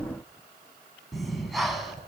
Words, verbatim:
(no speech)